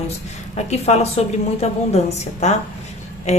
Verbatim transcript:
Aqui fala sobre muita abundância, tá? É,